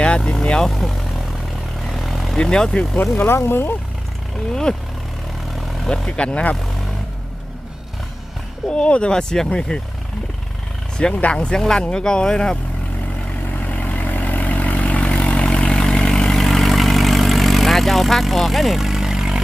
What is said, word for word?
ดินเหนียวดินเหนียวถือฝนก็ร้องมึงเบิดคือกันนะครับโอ้แต่ว่าเสียงนี่เสียงดังเสียงลั่นก็เก่าเลยนะครับน่าจะเอาพักออกแค่นี้